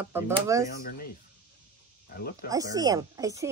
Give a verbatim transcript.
up above us. Underneath. I looked up I there. I see him. I see